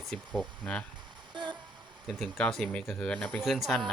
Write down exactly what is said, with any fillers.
สิบหกนะจนถึงเก้าสิบเมกะเฮิรตซ์นะเป็นคลื่นสั้นนะ